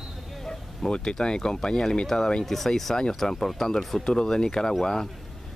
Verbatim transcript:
Multitan y Compañía Limitada, veintiséis años transportando el futuro de Nicaragua.